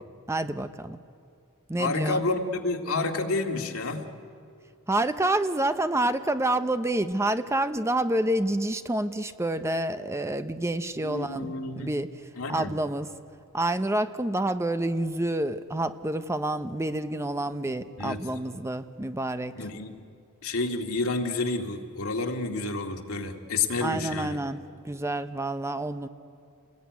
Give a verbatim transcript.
Hadi bakalım. Ne Harika diyor? ablam da bir harika değilmiş ya. Harika Avcı zaten harika bir abla değil. Harika Avcı daha böyle ciciş tontiş böyle e, bir gençliği olan bir Aynen. ablamız. Aynur Akkum daha böyle yüzü hatları falan belirgin olan bir Evet. ablamızdı mübarek. Yani şey gibi İran güzeli gibi. Oraların mı güzel olur böyle? Esmermiş Aynen yani. aynen. Güzel valla onu